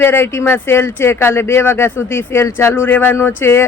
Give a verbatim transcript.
વેરાયટીમાં cell છે. કાલે બે વાગ્યા સુધી સેલ ચાલુ રહેવાનો છે.